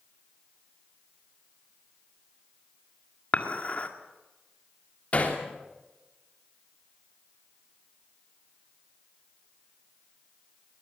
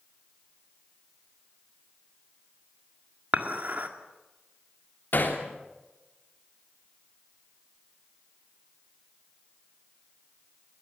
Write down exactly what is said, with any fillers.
(no speech)